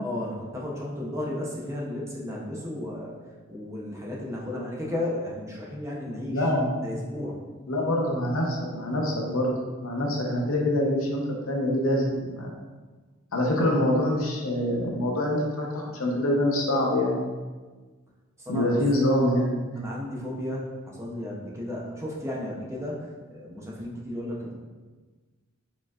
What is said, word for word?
آه، تاخد شنطة ضهري بس فيها اللبس اللي هالبسه و والحاجات اللي هاخدها معايا، كده كده إحنا مش رايحين يعني نعيش، لا ده أسبوع. لا برضه مع نفسك، مع نفسك برضه مع نفسك، انا كده كده هجيب الشنطة التانية دي لازم. على فكرة الموضوع مش موضوع ان انت تروح تاخد شنطتك ده مش صعب يعني، أصل أنا بيبقى فيه بُص، نظام يعني. أنا عندي فوبيا، حصل لي قبل كده، شُفت يعني قبل كده آآ مسافرين كتير يقول لك